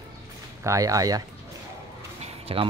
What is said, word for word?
kaya ayah. Tsaka